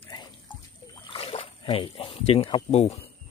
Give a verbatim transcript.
Hay trứng ốc bu.